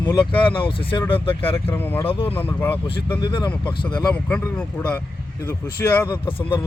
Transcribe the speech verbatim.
ಮೂಲಕ ನಾವು ಸಸ್ಯಾರೂಢ ಕಾರ್ಯಕ್ರಮ ಮಾಡೋದು ನಮಗೆ ಭಾಳ ಖುಷಿ ತಂದಿದೆ. ನಮ್ಮ ಪಕ್ಷದ ಎಲ್ಲ ಮುಖಂಡರಿಗೂ ಕೂಡ ಇದು ಖುಷಿಯಾದಂಥ ಸಂದರ್ಭ.